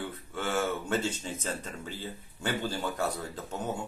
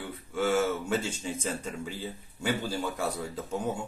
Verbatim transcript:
в медичний центр «Мрія». Ми будемо оказувати допомогу.